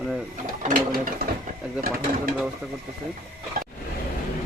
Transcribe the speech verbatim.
মানে একদম পাঠানোর জন্য ব্যবস্থা করতেছে।